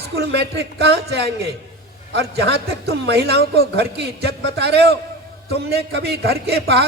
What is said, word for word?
School matric कहाँ से आएंगे? और जहाँ तक तुम महिलाओं को घर की इज्जत बता रहे हो, तुमने कभी घर के बाहर